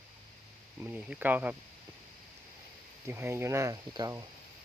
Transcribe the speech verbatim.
มันนี่คือเก่าครับอยู่ให้อยู่หน้าคือเก่า